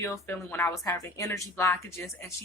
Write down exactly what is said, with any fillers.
feeling when I was having energy blockages, and she